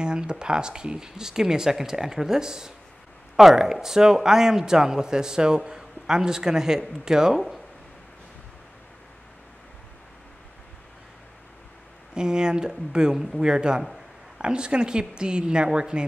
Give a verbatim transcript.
and the passkey. Just give me a second to enter this. Alright, so I am done with this, so I'm just going to hit go. And boom, we are done. I'm just going to keep the network name